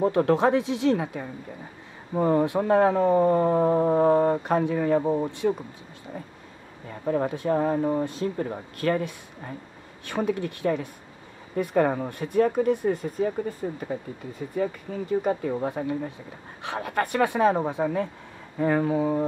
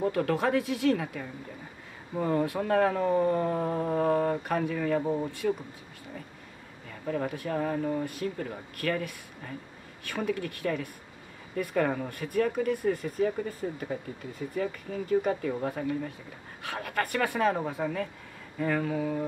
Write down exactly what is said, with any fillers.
もっとド派手じじいになってやるみたいな、もうそんなあの感じの野望を強く持ちましたね。やっぱり私はあのシンプルは嫌いです、はい、基本的に嫌いです。ですからあの節約です節約ですとかって言ってる節約研究家っていうおばさんがいましたけど、腹立ちますね、あのおばさんね、えー、もう